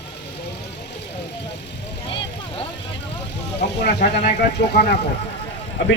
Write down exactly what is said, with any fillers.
કંકુના છાતા નાખ્યા, ચોખા નાખો.